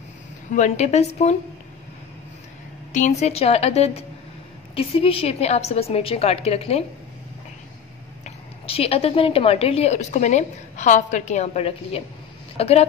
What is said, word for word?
One table spoon, तीन से चार अदद किसी भी शेप में आप सब्ज़ मिर्चें काट के रख लें। छः अदद मैंने टमाटर लिए और उसको मैंने हाफ करके यहाँ पर रख लिया। अगर आप